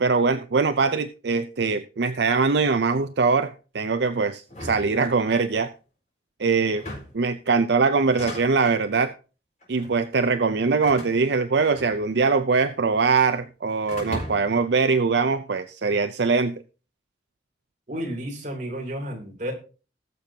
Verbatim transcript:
Pero bueno, bueno, Patrick, este, me está llamando mi mamá justo ahora. Tengo que pues salir a comer ya. Eh, me encantó la conversación, la verdad. Y pues te recomiendo, como te dije, el juego. Si algún día lo puedes probar o nos podemos ver y jugamos, pues sería excelente. Uy, listo, amigo Johan. De-